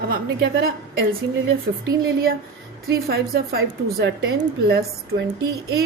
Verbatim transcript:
अब आपने क्या करा, एलसीएम ले लिया, फिफ्टीन ले लिया, थ्री फाइव ज़ा फाइव, टू ज़ा टेन, प्लस ट्वेंटी एट